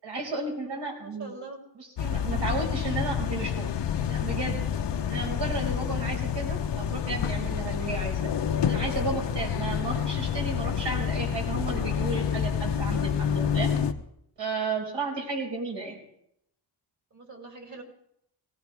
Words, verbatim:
أنا عايزة أقول لِك إن أنا ما شاء م الله. بُصّي ما ما اتعودتش إن أنا أقضي مشوار، لأ بجد، أنا مجرد ما بابا أنا عايزة كذا، فباروح ياخد يعمل لها اللي هي عايزاه، أنا عايزة بابا كتاب ما ما اروحش أشتري، ما اروحش أعمل أي حاجة، هُم اللي بيجيبوا لي الحاجة لحد عندي الحمد لله، فبصراحة دي حاجة جميلة يعني. ما شاء الله حاجة حلوة